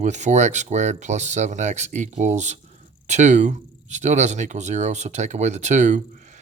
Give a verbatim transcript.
with four x squared plus seven x equals two. Still doesn't equal zero, so take away the two.